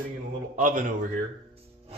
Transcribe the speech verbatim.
sitting in a little oven over here.